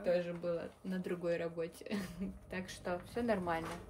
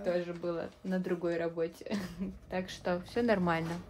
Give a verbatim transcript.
тоже было на другой работе. Так что все нормально.